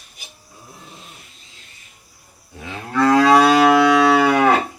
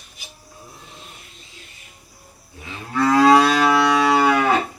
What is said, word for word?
(no speech)